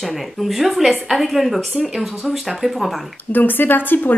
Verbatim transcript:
Chanel. Donc je vous laisse avec l'unboxing et on se retrouve juste après pour en parler. Donc c'est parti pour